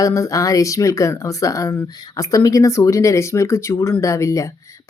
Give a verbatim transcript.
ആ രശ്മികൾക്ക് അസ്തമിക്കുന്ന സൂര്യൻ്റെ രശ്മികൾക്ക് ചൂടുണ്ടാവില്ല.